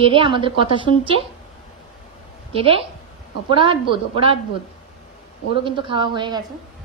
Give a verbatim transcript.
কে রে আমাদের কথা শুনছে? কে রে? অপরাধ বোধ অপরাধ বোধ। ওরও কিন্তু খাওয়া হয়ে গেছে।